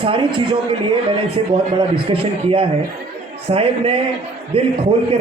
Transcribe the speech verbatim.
सारी चीज़ों के लिए मैंने इसे बहुत बड़ा डिस्कशन किया है। साहिब ने दिल खोल के